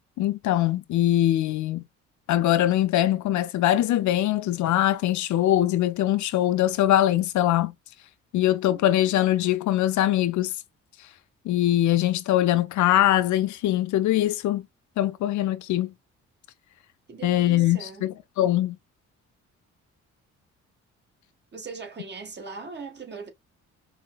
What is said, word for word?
Então, e agora no inverno começa vários eventos lá, tem shows, e vai ter um show do Alceu Valença lá. E eu tô planejando de ir com meus amigos. E a gente tá olhando casa, enfim, tudo isso. Estamos correndo aqui. Que É, acho que delícia. vai ser bom. Você já conhece lá ou é a primeira vez?